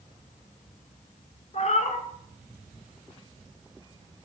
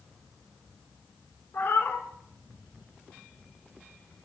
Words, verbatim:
(no speech)